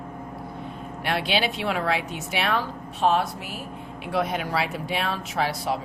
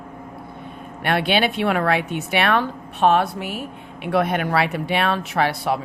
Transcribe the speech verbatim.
Now again, if you want to write these down, pause me and go ahead and write them down. Try to solve